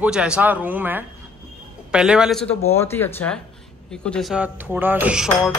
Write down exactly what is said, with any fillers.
कुछ ऐसा रूम है, पहले वाले से तो बहुत ही अच्छा है। ये कुछ ऐसा थोड़ा शॉर्ट